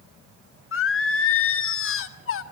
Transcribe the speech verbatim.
(no speech)